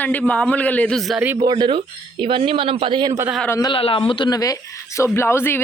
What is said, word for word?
అండి మామూలుగా లేదు, జరీ బోర్డరు. ఇవన్నీ మనం పదిహేను పదహారు వందలు అలా అమ్ముతున్నవే. So blouse